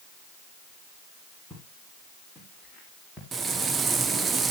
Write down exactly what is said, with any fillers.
(no speech)